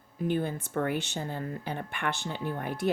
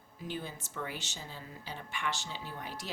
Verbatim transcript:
new inspiration and, and a passionate new idea.